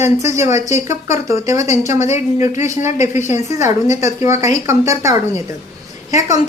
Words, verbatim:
त्यांचं जेव्हा चेकअप करतो तेव्हा त्यांच्यामध्ये न्यूट्रिशनल डेफिशियन्सीज आढळून येतात किंवा काही कमतरता आढळून येतात. ह्या कमतरता